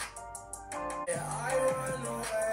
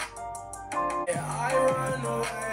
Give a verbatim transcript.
I run away.